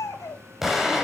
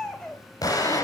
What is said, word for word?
(no speech)